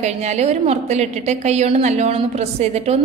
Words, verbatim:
കഴിഞ്ഞാൽ ഒരു മുറത്തിലിട്ടിട്ട് കൈ കൊണ്ട് നല്ലോണം ഒന്ന് പ്രസ് ചെയ്തിട്ട്